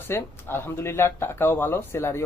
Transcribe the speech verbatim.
আছে, আলহামদুলিল্লাহ টাকাও ভালো, স্যালারিও